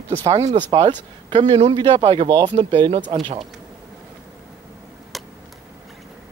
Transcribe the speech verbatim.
Das Fangen des Balls können wir nun wieder bei geworfenen Bällen uns anschauen.